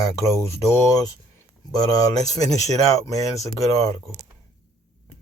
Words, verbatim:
behind closed doors. But uh, let's finish it out, man. It's a good article.